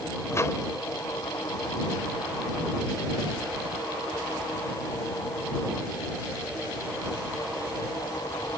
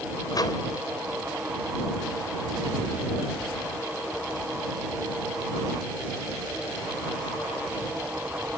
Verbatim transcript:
(no speech)